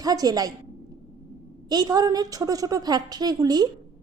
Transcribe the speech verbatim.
জেলায়। এই ধরনের ছোট ছোট ফ্যাক্টরিগুলি